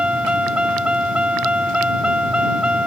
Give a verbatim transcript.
(no speech)